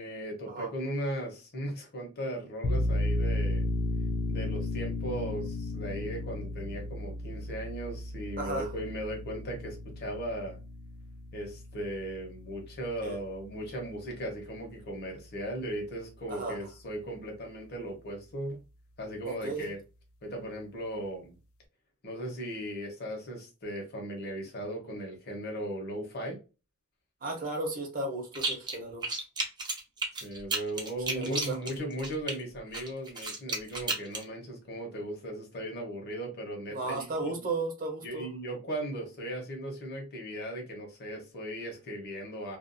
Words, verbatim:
Me topé Ajá. con unas, unas cuantas rolas ahí de, de los tiempos de ahí de cuando tenía como quince años y me doy, Ajá. cu- y me doy cuenta que escuchaba este mucho, ¿Qué? mucha música así como que comercial y ahorita es como que Ajá. soy completamente lo opuesto. Así como Ok. de que ahorita por ejemplo, no sé si estás este familiarizado con el género lo-fi. Ah, claro, sí está a gusto ese género. Eh, luego, Sí me mu- gusta. muchos, muchos de mis amigos me dicen así como que no manches, ¿cómo te gusta? Eso está bien aburrido, pero neta, No, está a yo, gusto, está a yo, gusto. yo cuando estoy haciendo así una actividad de que no sé, estoy escribiendo